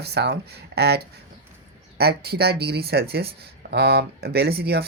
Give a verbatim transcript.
sound at at theta degree Celsius. Um, velocity of